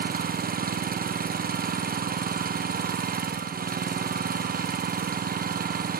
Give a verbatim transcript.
(no speech)